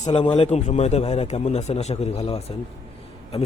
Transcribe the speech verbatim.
আসসালামু আলাইকুম সম্মানিত ভাইরা, কেমন আছেন? আশা করি ভালো আছেন। আমি